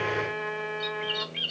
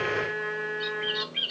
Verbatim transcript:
(no speech)